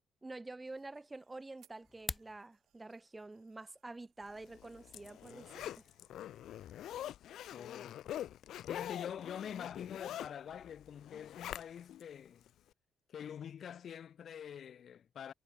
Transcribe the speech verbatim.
No, yo vivo en la región oriental, que es la, la región más habitada y reconocida por decirlo. Fíjate, yo, yo me imagino de Paraguay, que como que es un país que, que lo ubica siempre para